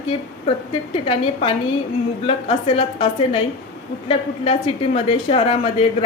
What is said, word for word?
की प्रत्येक ठिकाणी पाणी मुबलक असेलच असे नाही. कुठल्या कुठल्या सिटीमध्ये, शहरामध्ये